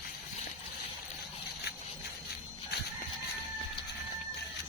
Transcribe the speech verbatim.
(no speech)